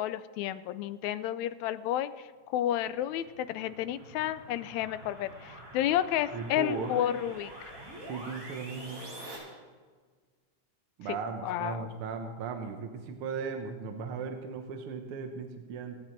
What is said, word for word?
todos los tiempos. Nintendo Virtual Boy, cubo de Rubik, detergente Nissan, el G M Corvette. Yo digo que es el, el cubo Rubik. Sí, sí. Vamos, vamos, vamos, vamos. Yo creo que sí podemos. Nos vas a ver que no fue suerte de principiante.